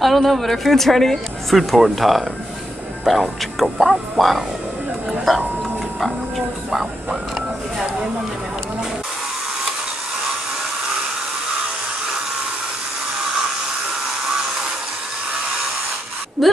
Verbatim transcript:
I don't know, but our food's ready. Food porn time. Bow, chicka, wow, wow. Bow, bow, chicka, wow, wow.